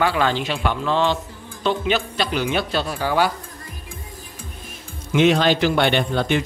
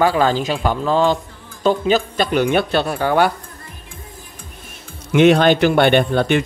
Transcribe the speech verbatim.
bác là những sản phẩm nó tốt nhất, chất lượng nhất cho các bác. Nghi hay trưng bày đẹp là tiêu